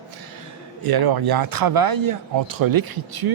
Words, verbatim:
Et alors, il y a un travail entre l'écriture